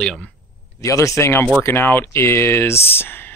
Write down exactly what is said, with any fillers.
The other thing I'm working out is